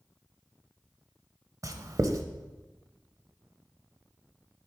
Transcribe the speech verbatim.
(no speech)